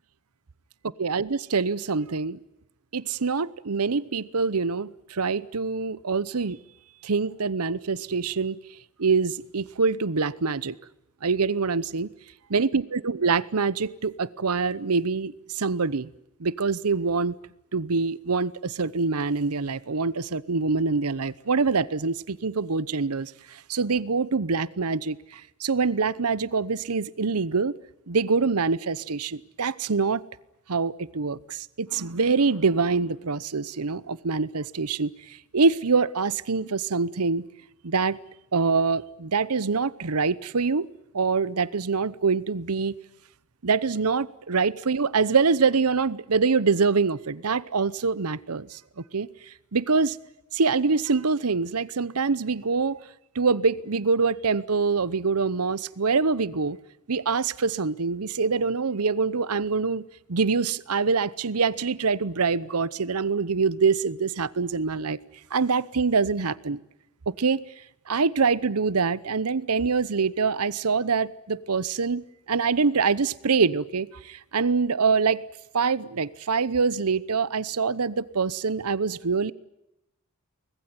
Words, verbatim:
Okay, I'll just tell you something. It's not many people, you know, try to also think that manifestation is equal to black magic. Are you getting what I'm saying? Many people do black magic to acquire maybe somebody because they want to be want a certain man in their life or want a certain woman in their life, whatever that is. I'm speaking for both genders. So they go to black magic. So when black magic obviously is illegal, they go to manifestation. That's not how it works. It's very divine, the process, you know, of manifestation. If you're asking for something that uh, that is not right for you, or that is not going to be, that is not right for you, as well as whether you're not, whether you're deserving of it, that also matters. Okay, because see, I'll give you simple things. Like sometimes we go to a big we go to a temple, or we go to a mosque, wherever we go, we ask for something. We say that, oh no, we are going to I'm going to give you s- I will actually we actually try to bribe God, say that I'm going to give you this if this happens in my life, and that thing doesn't happen. Okay, I tried to do that, and then ten years later I saw that the person, and I didn't I just prayed. Okay, and uh, like five like five years later I saw that the person I was really